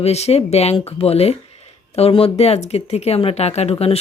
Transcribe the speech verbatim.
বেশে ব্যাংক বলে। তো ওর মধ্যে আজকের থেকে আমরা টাকা ঢোকানো